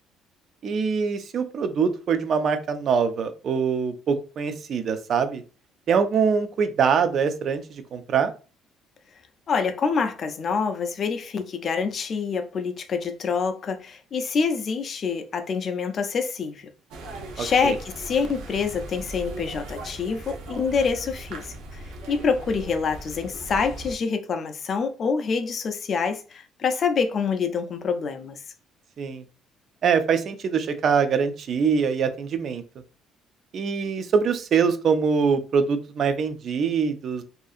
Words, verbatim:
E se o produto for de uma marca nova ou pouco conhecida, sabe? Tem algum cuidado extra antes de comprar? Olha, com marcas novas, verifique garantia, política de troca e se existe atendimento acessível. Ok. Cheque se a empresa tem C N P J ativo e endereço físico. E procure relatos em sites de reclamação ou redes sociais para saber como lidam com problemas. Sim. É, faz sentido checar a garantia e atendimento. E sobre os selos como produtos mais vendidos,